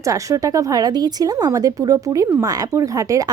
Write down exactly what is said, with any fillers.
চারশো টাকা ভাড়া দিয়েছিলাম আমাদের পুরোপুরি মায়াপুর ঘাটের